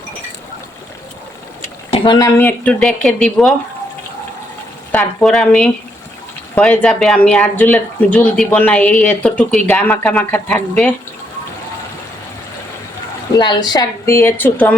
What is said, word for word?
এখন আমি একটু ডেকে দিব, তারপর আমি হয়ে যাবে। আমি আর জুলের জুল দিব না, এই এতটুকুই গা মাখা মাখা থাকবে। লাল শাক দিয়ে ছোট